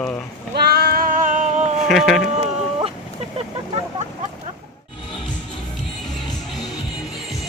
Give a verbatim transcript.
Wow.